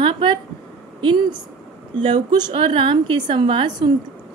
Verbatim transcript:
यहाँ पर इन लवकुश और राम के संवाद सुन